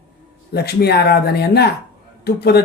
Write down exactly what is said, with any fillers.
ಲಕ್ಷ್ಮೀ ಆರಾಧನೆಯನ್ನು ತುಪ್ಪದ